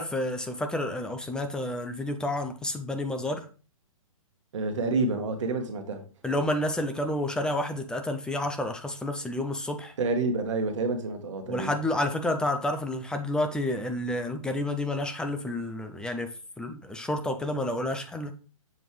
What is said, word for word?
ف- فاكر او سمعت الفيديو بتاعه عن قصة بني مزار؟ آه تقريبا، اه تقريبا سمعتها. اللي هم الناس اللي كانوا شارع واحد اتقتل فيه عشر اشخاص في نفس اليوم الصبح. تقريبا ايوه، تقريبا سمعتها، اه ولحد تقريبا. دل- على فكرة انت تعرف ان لحد دلوقتي ال- الجريمة دي ملهاش حل في ال... يعني في الشرطة وكده ما لقولهاش حل.